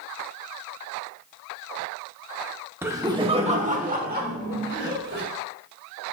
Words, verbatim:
(no speech)